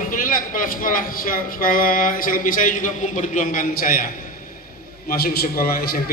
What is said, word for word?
Alhamdulillah kepala sekolah sekolah S L B saya juga memperjuangkan saya masuk sekolah S M P